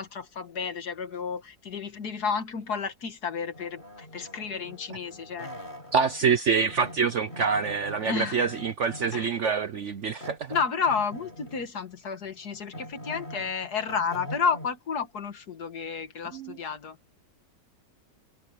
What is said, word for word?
altro alfabeto, cioè proprio ti devi, devi fare anche un po' l'artista per, per- per scrivere in cinese, cioè. Ah sì, sì, infatti io sono un cane, la mia grafia in qualsiasi lingua è orribile. No, però molto interessante questa cosa del cinese perché effettivamente è, è rara, però qualcuno ho conosciuto che, che l'ha studiato.